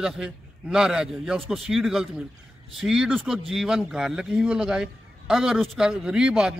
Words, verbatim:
जैसे ना रह जाए या उसको सीड गलत मिले, सीड उसको जीवन गार्लिक ही वो लगाए। अगर उसका गरीब आदमी